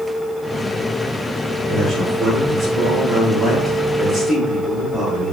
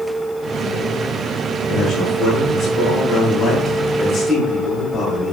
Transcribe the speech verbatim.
National Flight is for all around the light and steam people.